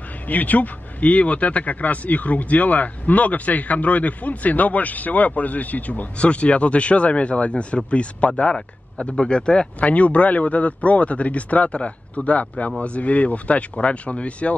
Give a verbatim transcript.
YouTube. И вот это как раз их рук дело. Много всяких андроидных функций, но больше всего я пользуюсь YouTube. Слушайте, я тут еще заметил один сюрприз. Подарок от бэ гэ тэ. Они убрали вот этот провод от регистратора туда, прямо завели его в тачку. Раньше он висел.